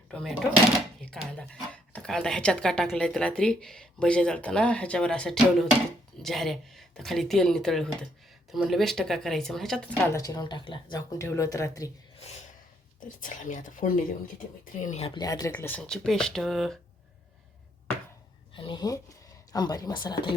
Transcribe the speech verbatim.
Tomato हे कांदा. आता कांदा ह्याच्यात का टाकला आहे तर रात्री भजे जाळताना ह्याच्यावर असं ठेवलं होतं झाऱ्या, तर खाली तेल नितळलं होतं, तर म्हटलं वेस्ट का करायचं म्हणून ह्याच्यातच कांदा चिरून टाकला, झाकून ठेवलं होतं रात्री. तर चला मी आता फोडणी देऊन घेते मैत्रिणी. आपली अद्रक लसूणची पेस्ट आणि हे अंबारी मसाला. आता